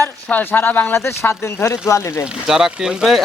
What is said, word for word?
সারা বাংলাদেশ সাত দিন ধরে দোয়া নেবে যারা কিনবে